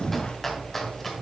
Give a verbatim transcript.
(no speech)